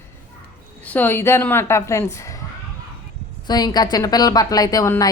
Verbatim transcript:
So ఇదనమాట friends. So ఇంకా చిన్నపిల్లల బట్టలు అయితే ఉన్నాయి.